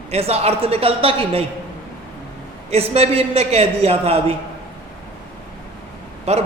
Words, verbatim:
ऐसा अर्थ निकलता कि नहीं? इसमें भी इनने कह दिया था अभी, पर